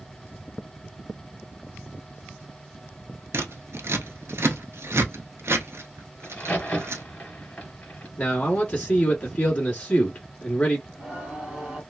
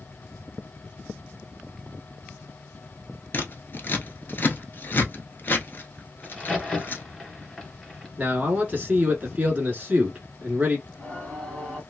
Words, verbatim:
Now I want to see you at the field in a suit and ready